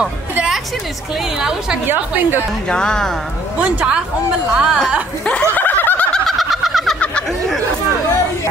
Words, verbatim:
The accent is clean. I wish I could talk like that. Yeah.